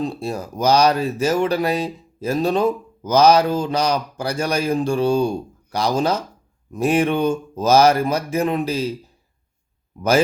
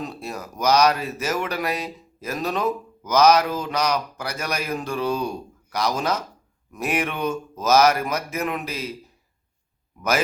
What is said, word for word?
వారి దేవుడనై ఎందును, వారు నా ప్రజలయుందురు. కావున మీరు వారి మధ్య నుండి బయ